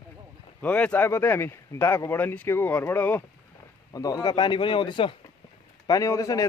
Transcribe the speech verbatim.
ल गाइस आइब चाहिँ हामी दाकोबाट निस्केको घरबाट हो अन्त हल्का पानी पनि आउँदैछ पानी आउँदैछ नि